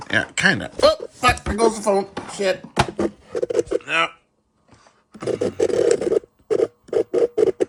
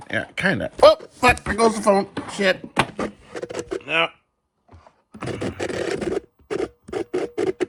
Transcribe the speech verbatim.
Yeah, kind of. Oh, fuck, there goes the phone. Shit. Yeah.